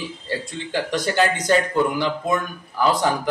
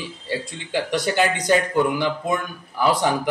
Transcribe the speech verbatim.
actually तशें काय decide करूंक ना, पूण हांव सांगतां